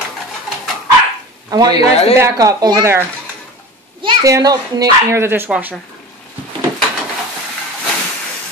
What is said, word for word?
I want you guys to back up over there. Yeah. Stand up near the dishwasher.